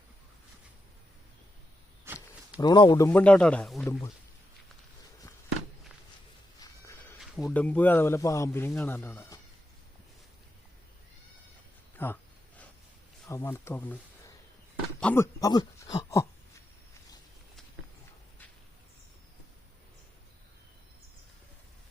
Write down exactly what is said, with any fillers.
റൂണ ഉടുമ്പുണ്ടാവട്ടെ, ഉടുമ്പ് ഉടുമ്പ് അതേപോലെ പാമ്പിനെയും കാണാനാണ്. ആ ആ മണത്തോക്കണ് പാമ്പ് പാമ്പ്.